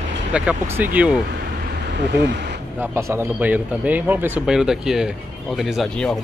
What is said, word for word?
Daqui a pouco seguir o, o rumo. Dar uma passada no banheiro também. Vamos ver se o banheiro daqui é organizadinho,